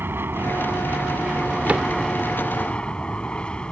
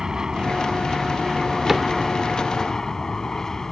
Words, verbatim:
(no speech)